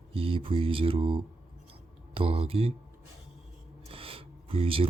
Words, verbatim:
이 브이 제로 더하기 브이 제로